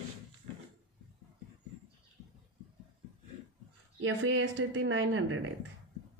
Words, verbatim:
F A ಎಷ್ಟೈತಿ nine hundred ಐತಿ